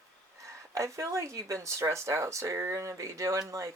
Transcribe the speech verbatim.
I feel like you've been stressed out, so you're gonna be doing, like,